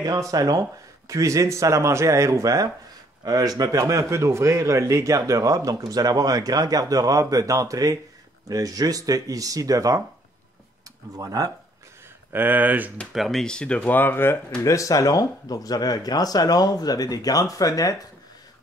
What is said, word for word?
Grand salon, cuisine, salle à manger à air ouvert. Euh, je me permets un peu d'ouvrir les garde-robes. Donc, vous allez avoir un grand garde-robe d'entrée euh, juste ici devant. Voilà. Euh, je vous permets ici de voir le salon. Donc, vous avez un grand salon, vous avez des grandes fenêtres.